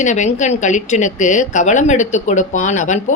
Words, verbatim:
வெங்கண் களிற்றனுக்கு கவலம் எடுத்து கொடுப்பான். அவன்